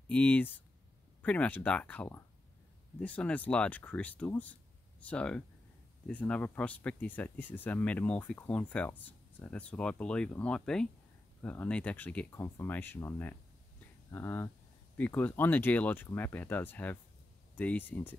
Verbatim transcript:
is pretty much a dark color. This one has large crystals. So there's another prospect is that this is a metamorphic hornfowls. So that's what I believe it might be, but I need to actually get confirmation on that. Uh, because on the geological map it does have these inter